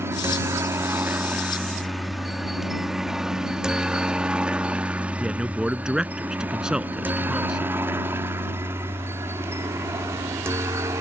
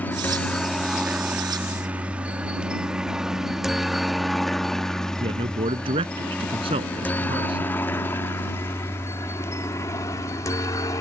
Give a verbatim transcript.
He had no board of directors to consult as to policy.